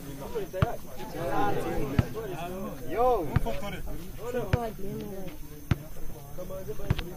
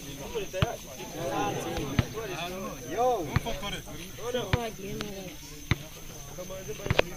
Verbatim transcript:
Yo.